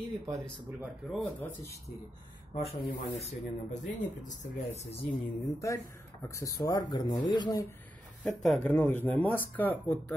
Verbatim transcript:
По адресу бульвар Перова, двадцать четыре. Вашему вниманию сегодня на обозрение предоставляется зимний инвентарь, аксессуар горнолыжный. Это горнолыжная маска от